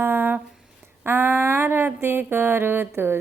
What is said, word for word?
आरती करो तुझ